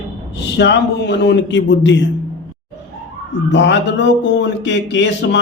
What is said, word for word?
शाम्भु मन उनकी बुद्धि है। बादलों को उनके केस